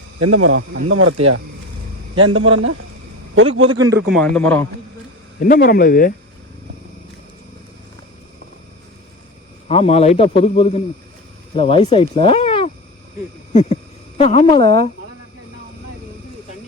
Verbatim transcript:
எந்த மரம்? அந்த மரத்தையா? ஏன் இந்த மரம் என்ன பொதுக்கு பொதுக்குன்னு இருக்குமா இந்த மரம்? என்ன மரம்ல இது? ஆமாம் லைட்டாக பொதுக்கு பொதுக்குன்னு இல்லை வயசாயிட்டல. ஆமால